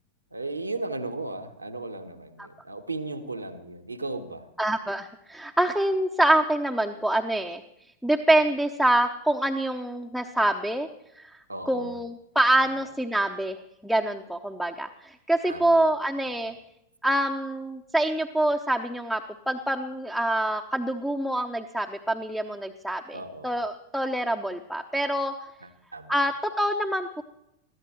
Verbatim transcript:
Eh, yun ang ano ko, ah, ano ko lang naman, Opo. ah, opinyon ko lang, ikaw ba? Opo. Akin sa akin naman po ano, eh, depende sa kung ano yung nasabi, Oo. kung paano sinabi, gano'n po kumbaga. Kasi po Ah. ano, eh, um, sa inyo po sabi niyo nga po 'pag pam ah, kadugo mo ang nagsabi, pamilya mo nagsabi, to Oo. tolerable pa. Pero, Ah, tama. ah, totoo naman po